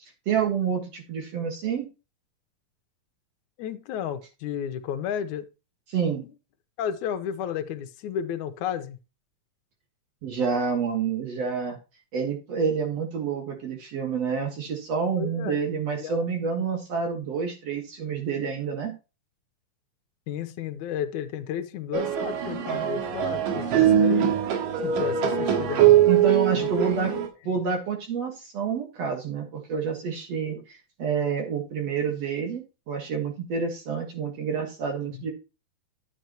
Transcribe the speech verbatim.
Tem algum outro tipo de filme assim? Então, de, de comédia, Sim, cara, você já ouviu falar daquele Se Beber Não Case? já, mano, já. Ele, ele é muito louco aquele filme, né? Eu assisti só Pois um é. dele, mas Ele se é eu não me engano, lançaram dois, três filmes dele ainda, né? Sim, sim, é, tem, tem três filmes lançados com ele famoso lá. Não sei se, se tivesse assistido ainda. Então eu acho que eu vou dar, vou dar continuação no caso, né? Porque eu já assisti é, o primeiro dele, eu achei muito interessante, muito engraçado, muito